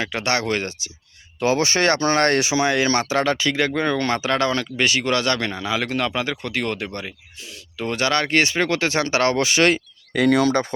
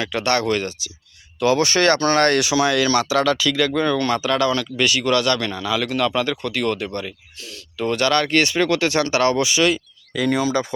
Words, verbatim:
একটা দাগ হয়ে যাচ্ছে। তো অবশ্যই আপনারা এই সময় এর মাত্রাটা ঠিক রাখবেন এবং মাত্রাটা অনেক বেশি করা যাবে না, নাহলে কিন্তু আপনাদের ক্ষতিও হতে পারে। তো যারা আর কি স্প্রে করতে চান তারা অবশ্যই এই নিয়মটা